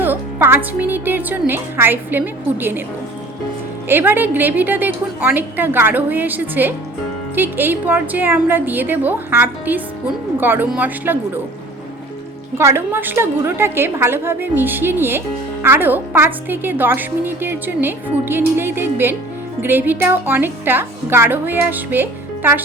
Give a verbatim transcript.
পাঁচ মিনিটের জন্যে হাই ফ্লেমে ফুটিয়ে নেব। এবারে গ্রেভিটা দেখুন অনেকটা গাঢ় হয়ে এসেছে। ঠিক এই পর্যায়ে আমরা দিয়ে দেব হাফ টি স্পুন গরম মশলা গুঁড়ো। গরম মশলা গুঁড়োটাকে ভালোভাবে মিশিয়ে নিয়ে আরও পাঁচ থেকে দশ মিনিটের জন্য ফুটিয়ে নিলেই দেখবেন গ্রেভিটাও অনেকটা গাঢ় হয়ে আসবে। তার